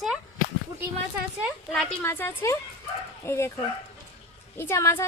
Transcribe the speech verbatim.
পুঁটি মাছ আছে, লাটি মাছ আছে, এই দেখো ইচা মাছ